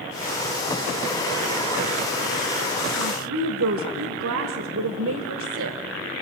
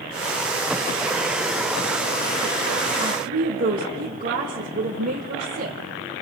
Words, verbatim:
Those glasses would have made her sick.